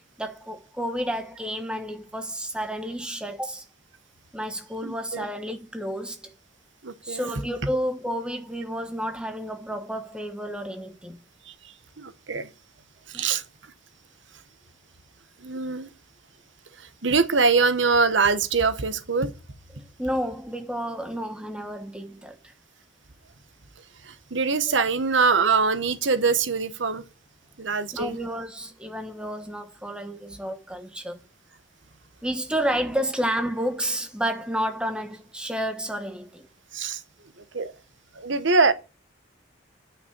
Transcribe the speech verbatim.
The co- COVID had came and it was suddenly shut. My school was Okay. suddenly closed. Okay. So due to COVID, we was not having a proper farewell or anything. Okay. Yeah. Did you cry on your last day of your school? No, because no, I never did that. Did you sign uh, on each other's uniform last No, day? we was even we was not following this whole culture. We used to write the slam books, but not on a shirts or anything. Okay. Did you